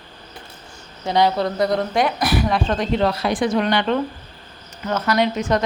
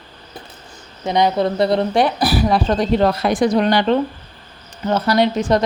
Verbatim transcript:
তেনেকৈ কৰোঁতে কৰোঁতে লাষ্টতে সি ৰখাইছে ঝুলনাটো ৰখানোর পিছতে